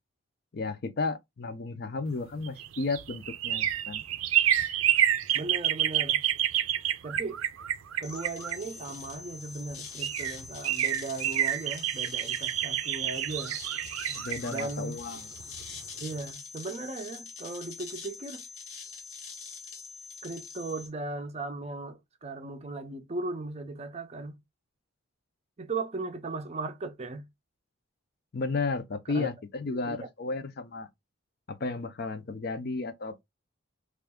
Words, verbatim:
Ya kita nabung saham juga kan masih fiat bentuknya kan. Bener bener. Tapi keduanya ini sama aja sebenarnya, kripto dan saham. Beda ini aja, beda investasinya aja. Beda mata uang. Iya, sebenarnya ya kalau dipikir-pikir kripto dan saham yang sekarang mungkin lagi turun bisa dikatakan itu waktunya kita masuk market ya. Benar, tapi karena ya kita juga iya. harus aware sama apa yang bakalan terjadi atau